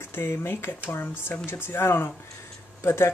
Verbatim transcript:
they make it for him. Seven gypsies. I don't know, but that